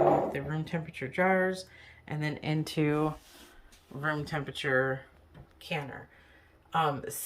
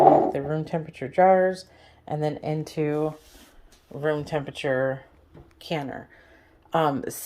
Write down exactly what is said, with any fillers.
the room temperature jars and then into room temperature canner. Um,